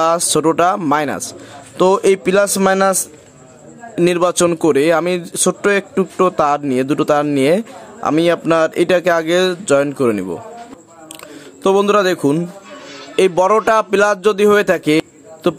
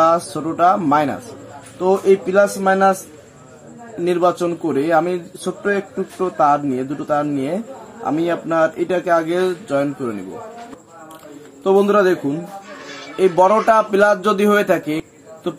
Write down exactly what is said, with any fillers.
Plus ছোটটা minus. তো এই প্লাস মাইনাস নির্বাচন করে আমি ছোট্ট একটু একটু তার নিয়ে দুটো তার নিয়ে আমি আপনার এটাকে আগে জয়েন করে নিব। তো বন্ধুরা দেখুন, এই বড়টা প্লাস যদি হয়ে থাকে তো